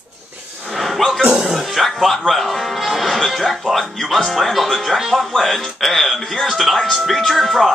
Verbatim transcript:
Welcome to the Jackpot Round. In the jackpot, you must land on the jackpot wedge, and here's tonight's featured prize.